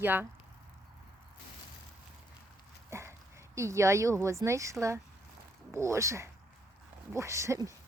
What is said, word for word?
Я. І я його знайшла. Боже, Боже мій.